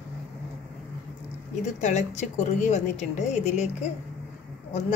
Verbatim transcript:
ഇത് തിളച്ച് കുറുകി വന്നിട്ടുണ്ട്. ഇതിലേക്ക് ഒന്ന്